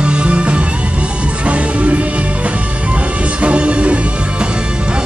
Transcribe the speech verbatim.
(no speech)